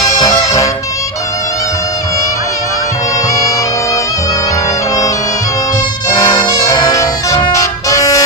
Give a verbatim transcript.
(no speech)